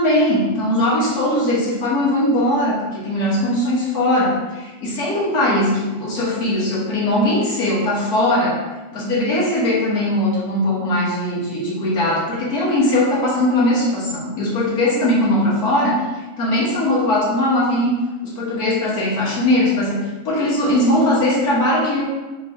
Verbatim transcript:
Também. Então, os jovens todos eles se formam e vão embora, porque tem melhores condições fora. E sendo um país que o seu filho, o seu primo, alguém seu está fora, você deveria receber também o outro com um pouco mais de de de cuidado, porque tem alguém seu que está passando pela mesma situação. E os portugueses também quando vão para fora, também são rotulados como: "Ah, lá vem os portugueses para serem faxineiros, para ser", porque eles eles vão fazer esse trabalho que